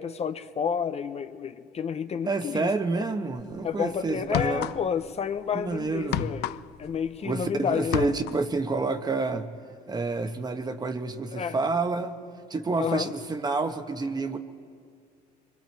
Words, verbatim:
pessoal de fora, e, porque no Rio tem muito. É sério mesmo? Não é bom pra ter. É, pô, sai um barzinho desse, velho. É meio que você, novidade. Você, né? Tipo assim, coloca. É, finaliza com as línguas que você é. fala. Tipo uma uhum. festa do sinal, só que de língua.